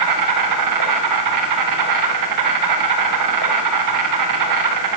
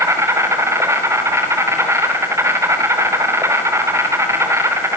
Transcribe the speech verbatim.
(no speech)